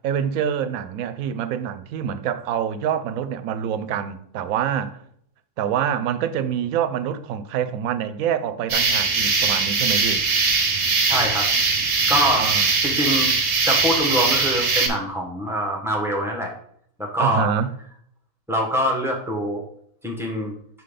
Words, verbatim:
เอเวนเจอร์หนังเนี่ยพี่มันเป็นหนังที่เหมือนกับเอายอดมนุษย์เนี่ยมารวมกันแต่ว่าแต่ว่ามันก็จะมียอดมนุษย์ของใครของมันเนี่ยแยกออกไปต่างหากอีกประมาณนี้ใช่ไหมพี่ใช่ครับก็จริงๆจะพูดรวมๆก็คือเป็นหนังของเอ่อมาเวลนั่นแหละแล้วก็เราก็เลือกดูจริง